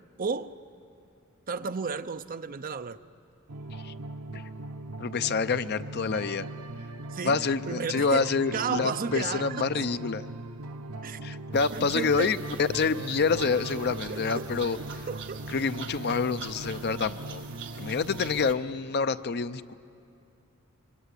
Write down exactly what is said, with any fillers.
o tartamudear constantemente al hablar. Empezar a caminar toda la vida. Sí, va a ser, sí, va a ser la persona más ridícula. Cada paso que doy voy a hacer mierda seguramente, ¿verdad? Pero creo que es mucho más vergonzoso ser un tartamudo. Imagínate tener que dar una oratoria, un discurso